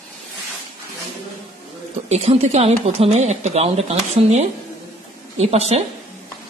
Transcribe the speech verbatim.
তো এখান থেকে আমি প্রথমে একটা গ্রাউন্ডের কানেকশন নিয়ে এই পাশে